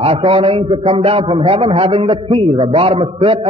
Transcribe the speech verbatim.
I saw an angel come down from heaven having the key to the bottomless pit